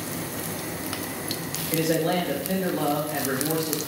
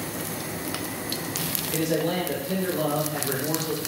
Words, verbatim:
It is a land of tender love and remorseless